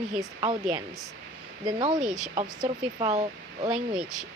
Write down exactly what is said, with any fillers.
his audience. The knowledge of survival language